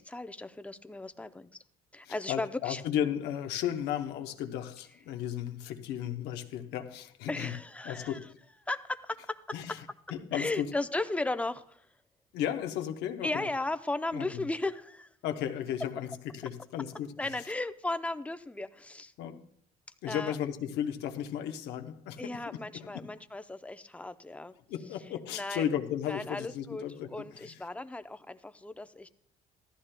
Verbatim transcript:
Ich zahle dich dafür, dass du mir was beibringst. Also ich war Da wirklich, hast du dir einen äh, schönen Namen ausgedacht in diesem fiktiven Beispiel. Ja. Alles gut. Alles gut. das dürfen wir doch noch. Ja, ist das okay? Ja, Okay. ja, Vornamen dürfen Okay, wir. okay, okay, ich habe Angst gekriegt. Alles gut. Nein, nein, Vornamen dürfen wir. Ja. Ich habe manchmal das Ähm, Gefühl, ich darf nicht mal ich sagen. ja, manchmal, manchmal ist das echt hart, ja. Nein, Entschuldigung, dann habe nein, ich wirklich alles nicht gut. unterbrechen. Und ich war dann halt auch einfach so, dass ich